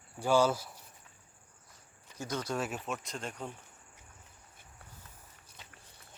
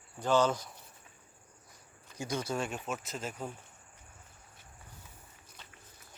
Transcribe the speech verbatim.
জল কি দ্রুত বেগে পড়ছে দেখুন।